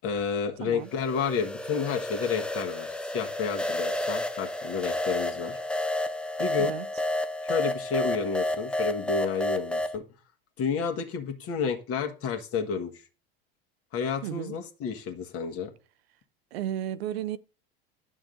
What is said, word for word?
Eee, Tamam. renkler var ya, bütün her şeyde renkler var. Siyah beyaz bile olsa her türlü renklerimiz var. Bir gün Evet. şöyle bir şeye uyanıyorsun, şöyle bir dünyaya uyanıyorsun. Dünyadaki bütün renkler tersine dönmüş. Hı Hayatımız hı. nasıl değişirdi sence? Eee, böyle, ne